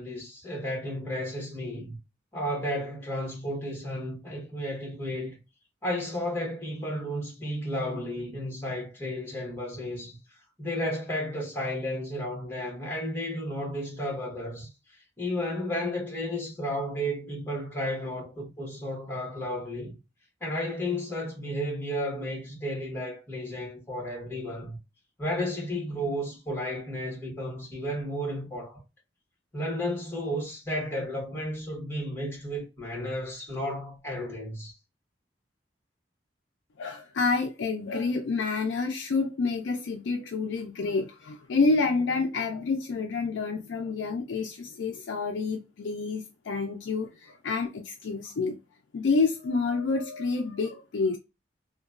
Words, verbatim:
this that impresses me. Uh, that transportation adequate. I saw that people don't speak loudly inside trains and buses. They respect the silence around them and they do not disturb others. Even when the train is crowded, people try not to push or talk loudly. And I think such behavior makes daily life pleasant for everyone. When a city grows, politeness becomes even more important. London shows that development should be mixed with manners, not arrogance. I agree, manners should make a city truly great. In London, every children learn from young age to say sorry, please, thank you, and excuse me. These small words create big peace.